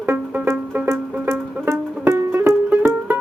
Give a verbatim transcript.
(no speech)